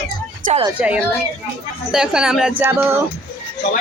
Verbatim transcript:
চলো যাই আমরা। তো এখন আমরা যাব